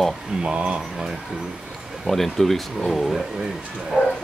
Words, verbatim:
Oh, ma, my, more than two weeks old.